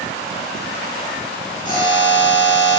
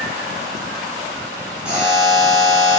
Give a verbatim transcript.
(no speech)